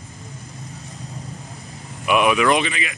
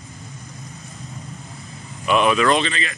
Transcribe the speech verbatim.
Uh-oh, they're all gonna get